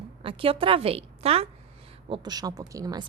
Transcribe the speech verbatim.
Aqui eu travei, tá? Vou puxar um pouquinho mais